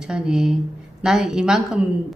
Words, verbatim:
천천히 나는 이만큼